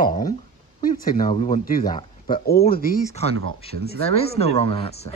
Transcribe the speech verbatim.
wrong, we would say no, we wouldn't do that. But all of these kind of options, there is no wrong answer.